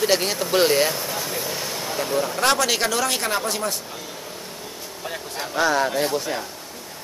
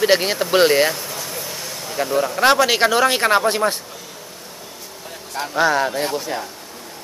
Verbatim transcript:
Tapi dagingnya tebel ya. Ikan dorang. Kenapa nih ikan dorang ikan apa sih, Mas? Nah, tanya bosnya.